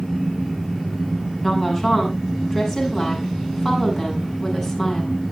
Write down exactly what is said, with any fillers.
Jean Valjean, dressed in black, followed them with a smile.